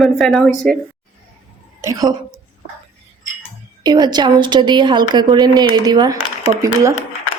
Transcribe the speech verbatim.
ফেনা হয়েছে। দেখো এবার চামচটা দিয়ে হালকা করে নেড়ে দিবা কপিগুলা।